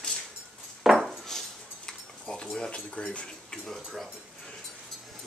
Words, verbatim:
all the way out to the grave. Do not drop it.